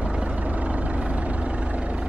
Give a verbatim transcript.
(no speech)